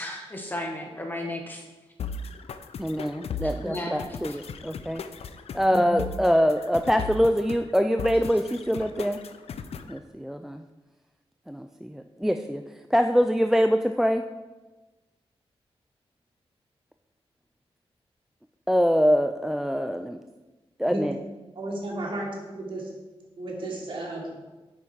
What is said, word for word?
assignment or my next. Amen. That, that's yeah. what I see. Okay. Uh, uh, uh, Pastor Lewis, are you are you available? Is she still up there? Let's see. Hold on. I don't see her. Yes, she is. Pastor Lewis, are you available to pray? Uh, uh, Amen. I always have a heart with this with this um,